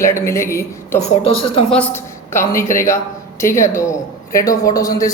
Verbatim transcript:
Light मिलेगी तो photosystem first काम नहीं करेगा, ठीक है। तो रेट ऑफ फोटोसिंथेसिस